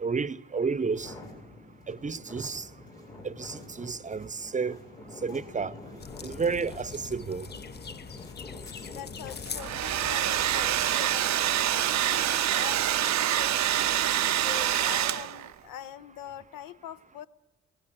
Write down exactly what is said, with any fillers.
Aurel- Aurelius, Epictetus, Epictetus and Se- Seneca is very accessible. That sounds perfect. I have been meaning to get into history more. I am I am I am the type of book